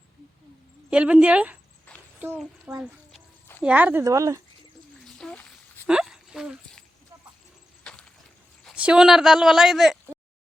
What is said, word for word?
ಎಲ್ಲಿ ಬಂದಿ ಹೇಳು ಯಾರ್ದಿದ್ದು ಹೊಲ ಹಾಂ ಶಿವನರ್ದ ಅಲ್ವಲ್ಲ ಇದು